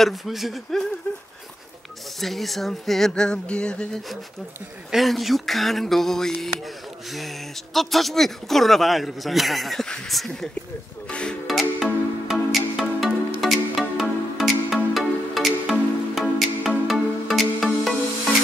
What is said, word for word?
Say something, I'm giving up. And you can go away. Yes. Don't touch me! Coronavirus!